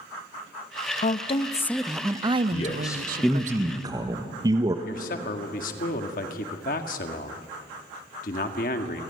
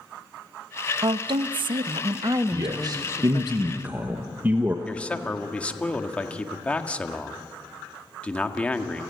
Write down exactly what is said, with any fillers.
Oh, don't say that when I'm in yes, the room. Yes, indeed, Colonel. You are... Your supper will be spoiled if I keep it back so long. Do not be angry.